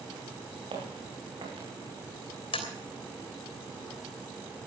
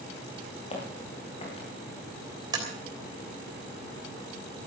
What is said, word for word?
(no speech)